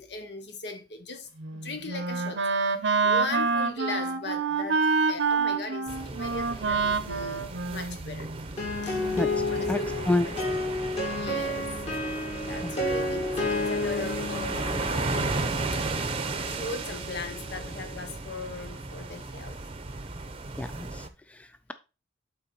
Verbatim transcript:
and he said, just drink it like a shot, one full glass. But that, uh, oh my god, it's immediately like much better. That's excellent. Yes, absolutely. It's, it's a lot of, of fruits and plants that help us for for the health. Yes.